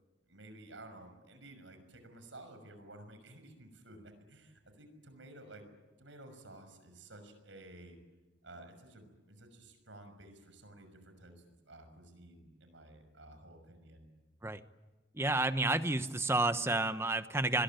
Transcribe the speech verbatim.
maybe, I don't know, Indian, like tikka masala if you ever want to make Indian food. I think tomato, like tomato sauce is such a, uh, it's such a, it's such a strong base for so many different types of uh, cuisine, in my uh, whole opinion. Right. Yeah, I mean, I've used the sauce. Um, I've kind of gotten